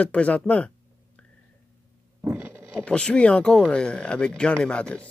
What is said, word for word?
Présentement, on poursuit encore avec Johnny Mathis.